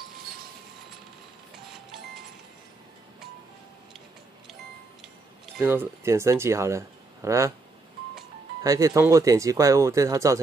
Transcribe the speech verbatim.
这边点升级好了，好了，还可以通过点击怪物对它造成